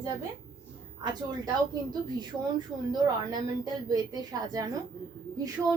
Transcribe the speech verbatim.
যাবে। আঁচলটাও কিন্তু ভীষণ সুন্দর অর্নামেন্টাল ওয়েতে সাজানো, ভীষণ